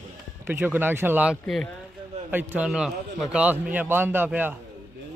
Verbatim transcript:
पिछों connection ला के इत्थों विकास मियां बंदा पिया